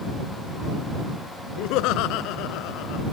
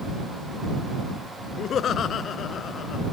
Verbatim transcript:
(no speech)